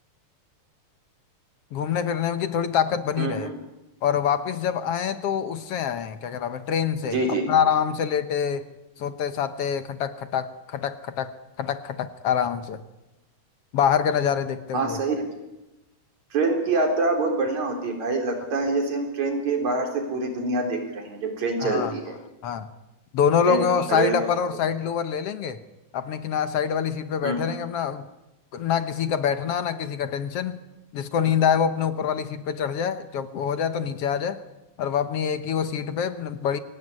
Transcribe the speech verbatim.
घूमने फिरने की थोड़ी ताकत बनी रहे। हम्म। और वापस जब आए तो उससे आए, क्या कहते हैं, ट्रेन से, जी जी। अपना आराम से लेटे, सोते साते, खटक खटक खटक खटक खटक खटक, आराम से बाहर के नज़ारे देखते हाँ हुए। सही है। ट्रेन की यात्रा बहुत बढ़िया होती है भाई, लगता है जैसे हम ट्रेन के बाहर से पूरी दुनिया देख रहे हैं जब ट्रेन चल रही है। हाँ हाँ। दोनों लोग ट्रेन साइड अपर और अगर साइड लोअर ले लेंगे, अपने किनारे साइड वाली सीट पे बैठे रहेंगे हम्म। अपना, ना किसी का बैठना ना किसी का टेंशन। जिसको नींद आए वो अपने ऊपर वाली सीट पे चढ़ जाए, जब हो जाए तो नीचे आ जाए, और वो अपनी एक ही वो सीट पे बड़ी